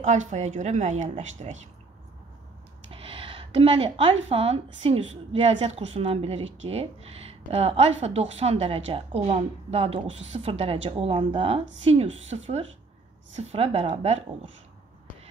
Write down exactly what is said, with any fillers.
alfaya görə müəyyənləşdirək. Deməli, alfanın sinüs riyaziyyat kursundan bilirik ki, alfa doxsan dərəcə olan, daha doğrusu sıfır dərəcə olanda sinüs sıfır, sıfıra bərabər olur.